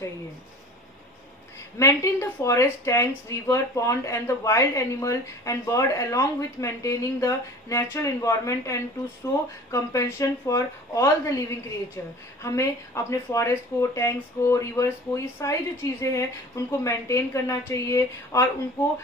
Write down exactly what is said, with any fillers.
चाहिए। Maintain the forest, tanks, river, pond and the wild animal and bird along with maintaining the natural environment and to show compassion for all the living creature। हमें अपने forest को, tanks को, reverse को, ये सारी जो चीज़ें हैं उनको मेंटेन करना चाहिए और उनको